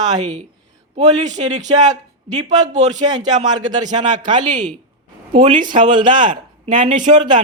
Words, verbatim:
आहे. पोलीस निरीक्षक दीपक बोरसे यांच्या मार्गदर्शनाखाली पोलीस हवालदार ज्ञानेश्वर दानवे